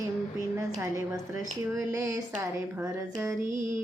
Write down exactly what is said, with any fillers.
पिंपिन झाले वस्त्र शिवले सारे भरजरी